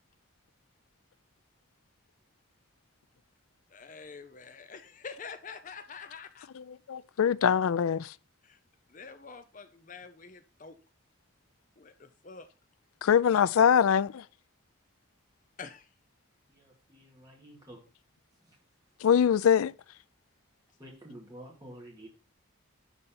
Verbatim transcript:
Hey man, Where Don left? that motherfucker died with his throat. What the fuck? Creeping outside, ain't it? Where you was at?